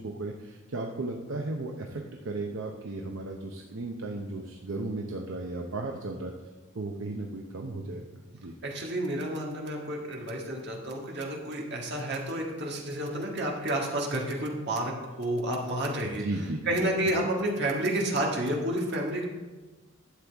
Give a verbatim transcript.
हो गए, क्या आपको लगता है वो अफ़ेक्ट करेगा कि हमारा जो स्क्रीन टाइम जो श घरों में चल रहा है या बाहर चल रहा है, तो वो कहीं न कहीं कम हो जाएगा? जी। एक्चुअली मेरा मानना है, मैं आपको एक एडवाइस देना चाहता हूँ कि अगर कोई ऐसा है तो एक तरह से जैसे होता है ना कि आपके आस-पास घर के कोई पार्क हो, आप वहाँ जाइए। जी, जी। कहीं न कहीं आप अपनी फैमिली के साथ जाइए, पूरी फैमिली